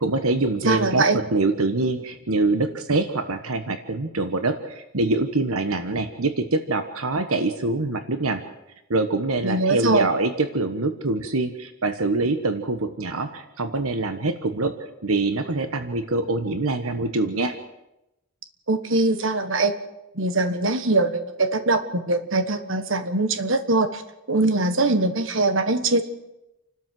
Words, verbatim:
Cũng có thể dùng Ra thêm là các vậy. vật liệu tự nhiên như đất sét hoặc là than hoạt tính trộn vào đất để giữ kim loại nặng nè, giúp cho chất độc khó chảy xuống mặt nước ngầm. Rồi cũng nên Mình là nhớ theo rồi. dõi chất lượng nước thường xuyên và xử lý từng khu vực nhỏ, không có nên làm hết cùng lúc vì nó có thể tăng nguy cơ ô nhiễm lan ra môi trường nha. OK, ra là vậy. Thì giờ mình đã hiểu được những cái tác động của việc khai thác khoáng sản đến môi trường đất rồi, cũng như là rất là nhiều cách hay mà bạn đã chia